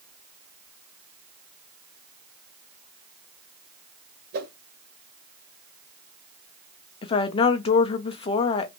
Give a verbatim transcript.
If I had not adored her before, I,